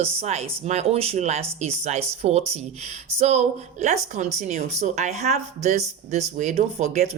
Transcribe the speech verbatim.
size. My own shoe size is size forty. So let's continue. So I have this this way. Don't forget